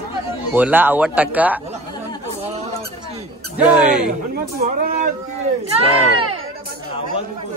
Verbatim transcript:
बोला आवड टक्का जय जय।